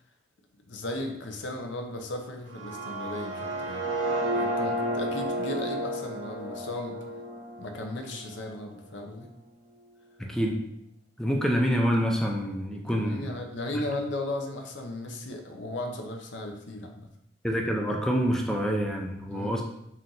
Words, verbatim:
زي كريستيانو رونالدو بس هو فكرة في الاستمرارية مش أكتر. أنت أكيد جه لعيب أحسن من رونالدو بس هو ما كملش زي رونالدو، فاهم قصدي؟ اكيد ممكن لامين يامال مثلا يكون لامين يامال ده والله العظيم أحسن من ميسي وهو عنده سبعتاشر سنة بكتير عامة. كده كده ارقامه مش طبيعيه يعني، هو اصلا